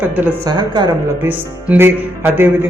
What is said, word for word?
పెద్దల సహకారం లభిస్తుంది. అదేవిధంగా